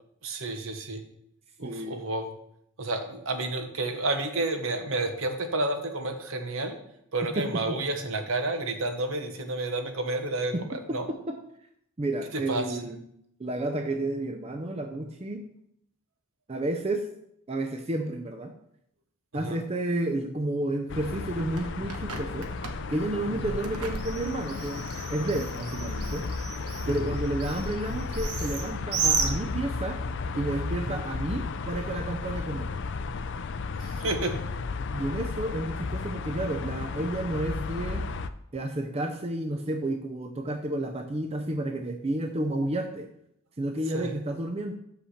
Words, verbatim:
Sí, sí, sí. Uf, uf, Y guau. O sea, a mí no que a mí que me me despiertes para darte de comer, genial, pero no que me magulles en la cara gritándome, diciéndome: "Dame comer, dame de comer". No. ¿Qué Mira, te pasa? el la gata que tiene mi hermano, la Muchi, a veces, a veces siempre, en verdad, hace Ajá. este el como ejercicio que es muy, muy chistoso, que ella normalmente duerme con con mi hermano, que es de él, básicamente, pero cuando le da hambre en la noche, se levanta, va a mi pieza y me despierta a mí para que la acompañe con él. Y en eso es muy chistoso porque, claro, la ella no es de de acercarse y, no sé, pues, y como tocarte con la patita así para que te despierte o maullarte, sino que ella ve que Sí. estás durmiendo